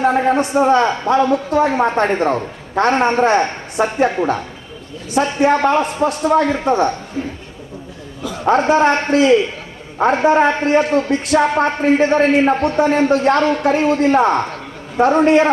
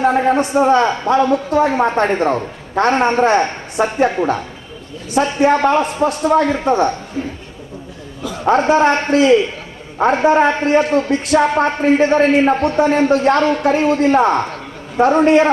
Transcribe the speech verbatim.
ನನಗನ್ನಿಸ್ತದ ಬಹಳ ಮುಕ್ತವಾಗಿ ಮಾತಾಡಿದ್ರು ಅವರು. ಕಾರಣ ಅಂದ್ರೆ ಸತ್ಯ ಕೂಡ, ಸತ್ಯ ಬಹಳ ಸ್ಪಷ್ಟವಾಗಿರ್ತದ. ಅರ್ಧರಾತ್ರಿ ಅರ್ಧರಾತ್ರಿ ಎದ್ದು ಭಿಕ್ಷಾ ಪಾತ್ರೆ ಹಿಡಿದರೆ ನಿನ್ನ ಪುತ್ತನೆಂದು ಯಾರೂ ಕರೆಯುವುದಿಲ್ಲ. ತರುಣಿಯರ